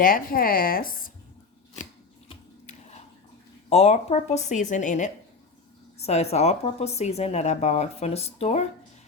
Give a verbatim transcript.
that has all-purpose season in it. So it's an all-purpose season that I bought from the store.